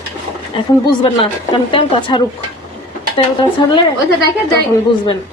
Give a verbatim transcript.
এখন বুঝবেন না, কারণ তেলটা ছাড়ুক, তেলটা ছাড়লে বুঝবেন।